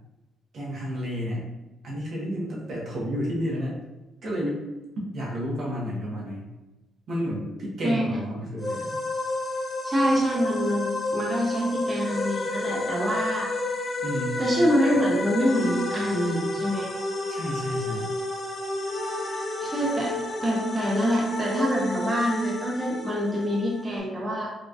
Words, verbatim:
แกงฮังเลเนี่ยอันนี้เคยได้ยินตั้งแต่ผมอยู่ที่นี่แล้วเนี่ยก็เลยอยากรู้ประมาณไหนประมาณไหนมันเหมือนพริกแกแกงเหรองมันคืออะไรอะใช่ใช่มันมันมันก็ใช้พริกแกงฮังเลนั่นแหละแต่ว่าอืมแต่ชื่อมันไม่เหมือนมันไม่เหมือนอาหารอื่นใช่ไหมใช่ใช่ใช่ใช่แต่แต่แต่นั่นแหละแต่ถ้าแบบแถวบ้านเนี่ยก็จะมันจะมีพริกแกงแต่ว่า